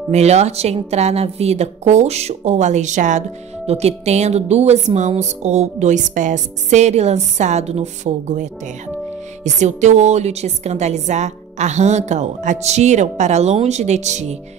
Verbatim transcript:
Melhor-te é entrar na vida coxo ou aleijado do que tendo duas mãos ou dois pés, ser lançado no fogo eterno. E se o teu olho te escandalizar, arranca-o, atira-o para longe de ti.